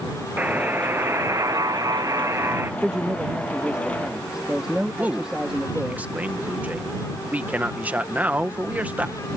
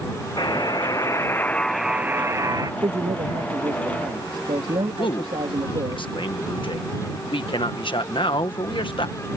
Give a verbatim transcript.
Ooh, exclaimed Blue Jay. We cannot be shot now, for we are stopped.